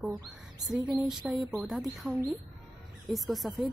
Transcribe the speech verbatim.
आपको श्री गणेश का ये पौधा दिखाऊंगी। इसको सफ़ेद